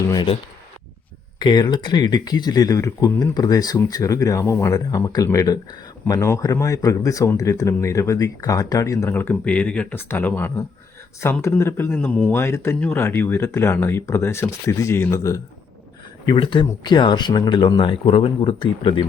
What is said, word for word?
രാമക്കൽമേട് കേരളത്തിലെ ഇടുക്കി ജില്ലയിലെ ഒരു കുന്നിൻ പ്രദേശവും ചെറു ഗ്രാമവുമാണ് രാമക്കൽമേട്. മനോഹരമായ പ്രകൃതി സൗന്ദര്യത്തിനും നിരവധി കാറ്റാടി യന്ത്രങ്ങൾക്കും പേരുകേട്ട സ്ഥലമാണ്. സമുദ്രനിരപ്പിൽ നിന്ന് മൂവായിരത്തഞ്ഞൂറ് അടി ഉയരത്തിലാണ് ഈ പ്രദേശം സ്ഥിതി ചെയ്യുന്നത്. ഇവിടുത്തെ മുഖ്യ ആകർഷണങ്ങളിലൊന്നായി കുറവൻകുറുത്തി പ്രതിമ.